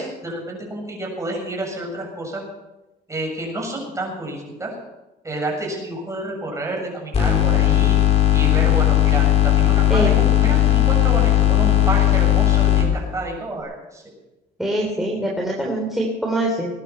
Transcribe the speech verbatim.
de repente como que ya podés ir a hacer otras cosas eh, que no son tan turísticas, eh, darte ese lujo de recorrer, de caminar por ahí y ver, bueno, mira, también una cosa, Sí, mira, me encuentro con esto, con un parque hermoso que tiene cascada y todo, a ver, sí. sí, sí, depende también, sí, ¿cómo decir?